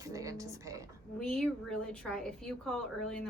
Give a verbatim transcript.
they anticipate? We really try. If you call early in the